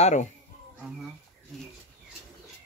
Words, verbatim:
Claro. Ajá.